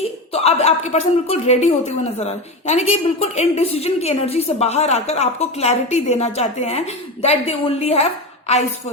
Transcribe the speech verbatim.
तो अब आपके पर्सन बिल्कुल रेडी होते हुए नजर आ रहे हैं, यानी कि बिल्कुल इनडिसीजन की एनर्जी से बाहर आकर आपको क्लैरिटी देना चाहते हैं that they only have eyes for